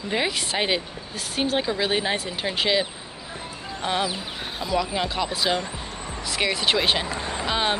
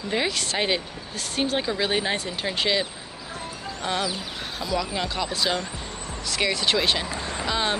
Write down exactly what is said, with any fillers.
I'm very excited. This seems like a really nice internship. Um, I'm walking on cobblestone. Scary situation. Um,